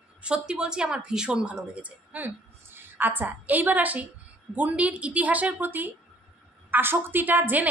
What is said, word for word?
সত্যি বলছি আমার ভীষণ ভালো লেগেছে। হুম আচ্ছা, এইবার আসি গুন্ডির ইতিহাসের প্রতি আসক্তিটা জেনে